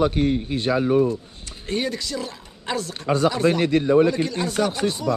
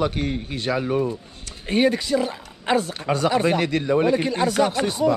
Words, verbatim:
كيجعل له هي داك الشيء ارزق ارزق بين يدي الله، ولكن الارزاق خصو يصبر.